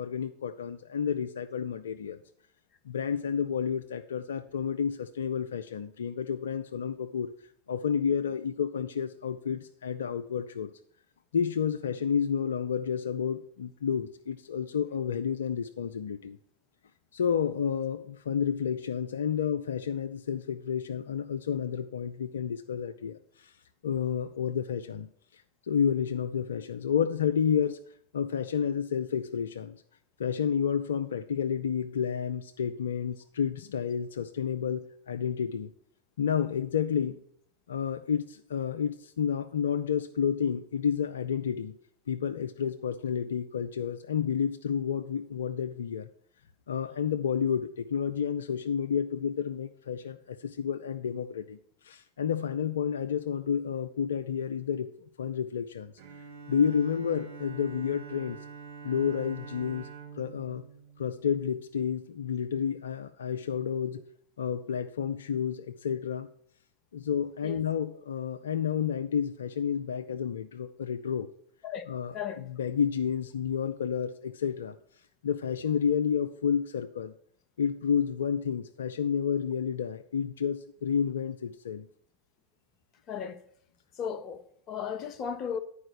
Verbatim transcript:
organic cottons, and the recycled materials. Brands and the Bollywood actors are promoting sustainable fashion. Priyanka Chopra and Sonam Kapoor often wear uh, eco-conscious outfits at the outward shows. This shows fashion is no longer just about looks; it's also a values and responsibility. So, uh, fun reflections and uh, fashion as self-expression, and also another point we can discuss at here uh, over the fashion. So, evolution of the fashions over the thirty years, uh, fashion as a self-expressions. Fashion evolved from practicality, glam, statements, street style, sustainable identity. Now, exactly, uh, it's uh, it's not, not just clothing; it is an identity. People express personality, cultures, and beliefs through what we, what that we wear. Uh, and the Bollywood, technology and social media together make fashion accessible and democratic. And the final point I just want to uh, put at here is the ref- fun reflections. Do you remember uh, the weird trends? Low rise jeans, cr- uh, crusted lipsticks, glittery eye- eyeshadows, uh, platform shoes, et cetera. So and Yes. now uh, and now nineties fashion is back as a metro retro, Correct, uh, correct. baggy jeans, neon colors, et cetera. The fashion really a full circle. It proves one thing: fashion never really die. It just reinvents itself. Correct. So uh, I just want to